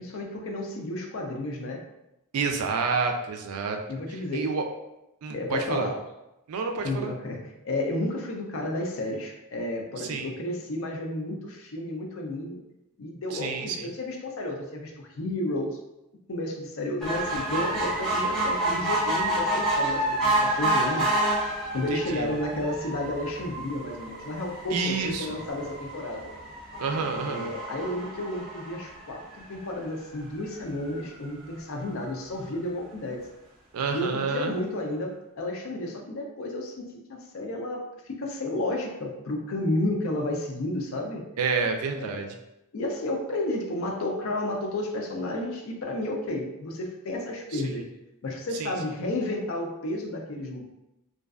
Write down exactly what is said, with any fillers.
Principalmente porque não seguiu os quadrinhos, né? Exato, E exato. vou te E dizer, o hum, é, pode pode falar. falar. Não, não, pode falar. É, eu nunca fui do cara das séries. É, por exemplo, eu Sim, cresci mais vendo muito filme, muito anime. E deu logo no sim, início, eu sim. tinha visto uma série ou outra, eu tinha visto Heroes, o começo de série ou outra, mas assim, eu acompanho muito tempo de videogame dessa época, né? Eu tinha quatorze anos, quando eles Entendi. chegaram naquela cidade de Alexandria, mais ou menos. Na real, pouco antes de ser Isso. lançada essa temporada. Aham, aham. É, aí eu lembro que eu, eu vi as quatro temporadas assim, duas semanas, eu não pensava em nada, eu só via The Walking Dead. E eu curtia Aham. muito ainda Alexandria, só que depois eu senti que a série ela fica sem lógica pro caminho que ela vai seguindo, sabe? É verdade. E assim, eu compreendi, tipo, matou o Crown, matou todos os personagens, e pra mim, ok, você tem essas Sim. perdas, mas você Sim, sabe sim. reinventar o peso daqueles